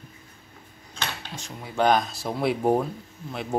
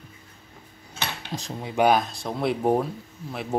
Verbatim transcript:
Số mười ba, số mười bốn, mười bốn